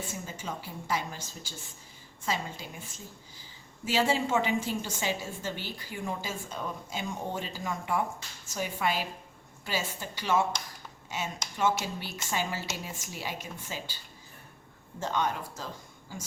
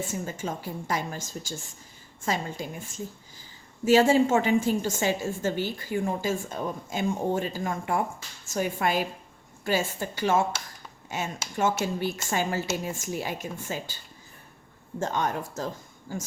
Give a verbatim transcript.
pressing the clock and timer switches simultaneously. The other important thing to set is the week. You notice um, M O written on top. So if I press the clock and clock and week simultaneously, I can set the hour of the